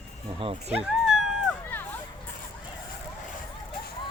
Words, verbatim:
Ага, це...